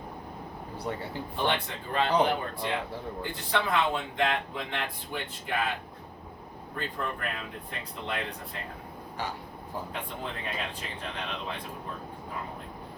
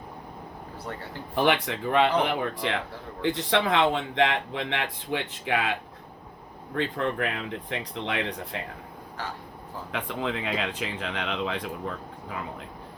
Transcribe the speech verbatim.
It was like I think Alexa garage. Oh, oh that works. Oh, yeah. That work. It just somehow when that when that switch got reprogrammed, it thinks the light is a fan. Ah, fun. That's the only thing I got to change on that. Otherwise, it would work normally.